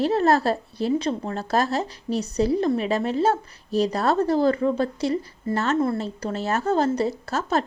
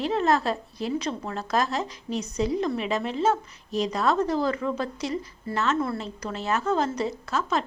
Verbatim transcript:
நிழலாக என்றும் உனக்காக நீ செல்லும் இடமெல்லாம் ஏதாவது ஒரு ரூபத்தில் நான் உன்னை துணையாக வந்து காப்பாற்ற